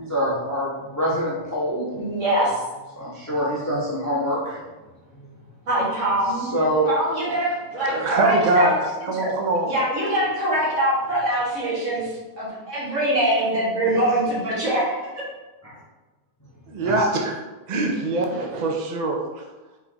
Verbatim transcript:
He's our, our resident pole. Yes. So I'm sure he's done some homework. Hi, Tom. So. Tom, you gotta like correct that. Come on, come on. Yeah, you gotta correct our pronunciations of every name that we're going to butcher. Yeah. Yeah, for sure.